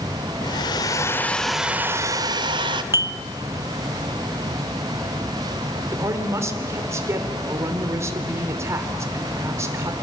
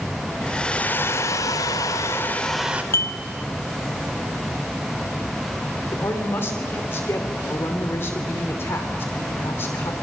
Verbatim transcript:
The party mustn't get together or run the risk of being attacked, perhaps cut